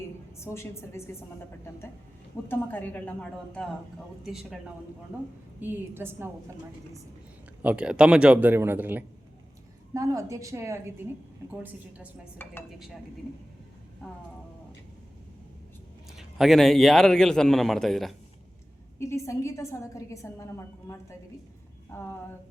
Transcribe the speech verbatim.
Social ಸರ್ವಿಸ್ಗೆ ಸಂಬಂಧಪಟ್ಟಂತೆ ಉತ್ತಮ ಕಾರ್ಯಗಳನ್ನ ಮಾಡುವಂಥ ಉದ್ದೇಶಗಳನ್ನ ಹೊಂದ್ಕೊಂಡು ಈ ಟ್ರಸ್ಟ್ನ ಓಪನ್ ಮಾಡಿದ್ದೀವಿ ಸರ್. ಓಕೆ, ತಮ್ಮ ಜವಾಬ್ದಾರಿ ಮಾಡೋದ್ರಲ್ಲಿ? ನಾನು ಅಧ್ಯಕ್ಷೆ ಆಗಿದ್ದೀನಿ, ಗೋಲ್ಡ್ ಸಿಟಿ ಟ್ರಸ್ಟ್ ಮೈಸೂರಲ್ಲಿ ಅಧ್ಯಕ್ಷೆ ಆಗಿದ್ದೀನಿ. ಹಾಗೆಯೇ ಯಾರಿಗೆಲ್ಲ ಸನ್ಮಾನ ಮಾಡ್ತಾ ಇದ್ದೀರಾ? ಇಲ್ಲಿ ಸಂಗೀತ ಸಾಧಕರಿಗೆ ಸನ್ಮಾನ ಮಾಡ್ಕೊಂಡು ಮಾಡ್ತಾ ಇದ್ದೀವಿ.